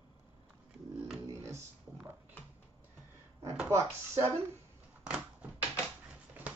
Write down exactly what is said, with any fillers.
Linus Ullmark. All right, box seven.